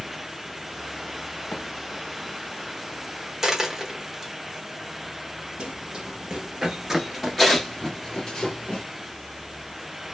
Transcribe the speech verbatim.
(no speech)